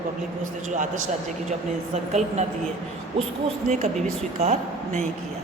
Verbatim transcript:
Public को उसने जो आदर्श राज्य की जो अपनी संकल्पना दी है उसको उसने कभी भी स्वीकार नहीं किया।